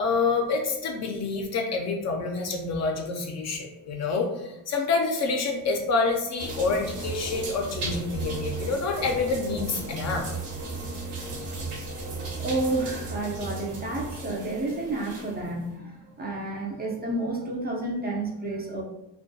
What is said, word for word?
Uh, it's the belief that every problem has technological solution, you know. Sometimes the solution is policy or education or changing behavior. You know, not everyone needs an app. Oh, I got it. That's uh, there is an app for that, and it's the most twenty tens phrase of